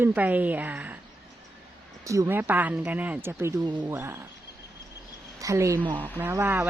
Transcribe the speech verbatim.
ขึ้นไปกิวแม่ปานกันเนี่ยจะไปดูทะเลหมอกนะว่า